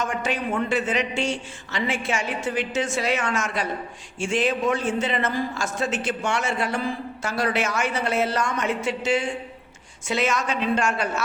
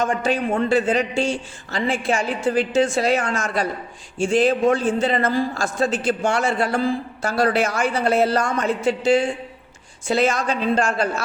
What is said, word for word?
அவற்றையும் ஒன்று திரட்டி அன்னைக்கு அழித்துவிட்டு சிலையானார்கள். இதேபோல் இந்திரனும் அஸ்ததிக்கு பாலர்களும் தங்களுடைய ஆயுதங்களை எல்லாம் அழித்திட்டு சிலையாக நின்றார்கள்.